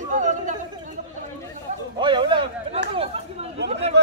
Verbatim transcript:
Oh ya udah.